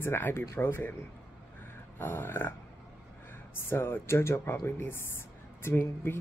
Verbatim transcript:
and ibuprofen. Uh, so JoJo probably needs to be